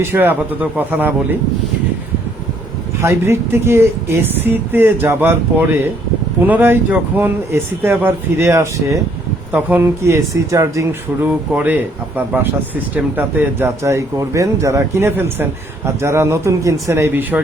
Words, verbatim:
বিষয়ে আপাতত কথা না বলি। হাইব্রিড থেকে এসিতে যাবার পরে পুনরায় যখন এসিতে আবার ফিরে আসে তখন কি এসি চার্জিং শুরু করে আপনার বাসার সিস্টেমটাতে যাচাই করবেন যারা কিনে ফেলছেন, আর যারা নতুন কিনছেন এই বিষয়